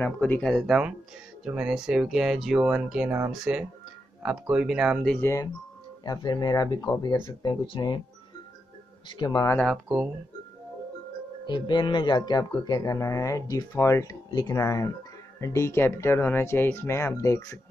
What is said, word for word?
मैं आपको दिखा देता हूँ जो मैंने सेव किया है जियो वन के नाम से। आप कोई भी नाम दीजिए या फिर मेरा भी कॉपी कर सकते हैं, कुछ नहीं। उसके बाद आपको ए पी एन में जाके आपको क्या करना है, डिफ़ॉल्ट लिखना है, डी कैपिटल होना चाहिए इसमें, आप देख सकते हैं।